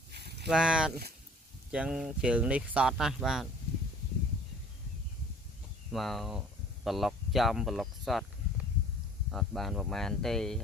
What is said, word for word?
và chân trường đi sọt này bạn màu và lọc trong và lọc sọt bàn và màn tê